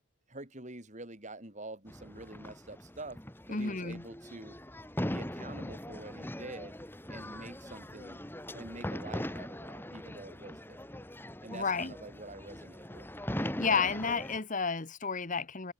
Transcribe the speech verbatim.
Hercules really got involved in some really messed up stuff, but mm-hmm. he was able to be accountable for what he did and make something and make it life better, even though it was dead. And that's right. Kind of like what I resonate with. Yeah, and that is a story that can